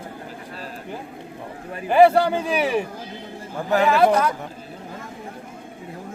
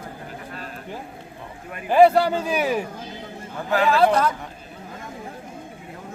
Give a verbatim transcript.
ए स्वामीजी